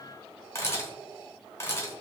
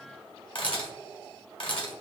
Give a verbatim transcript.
(no speech)